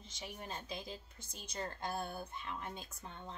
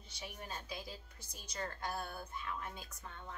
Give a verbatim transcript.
to show you an updated procedure of how I mix my